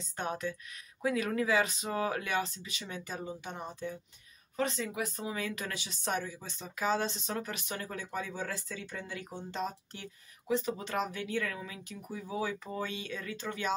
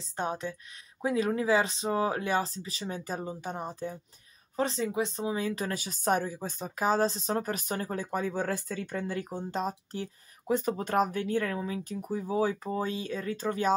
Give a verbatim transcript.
estate, quindi l'universo le ha semplicemente allontanate. Forse in questo momento è necessario che questo accada. Se sono persone con le quali vorreste riprendere i contatti, questo potrà avvenire nel momento in cui voi poi ritroviate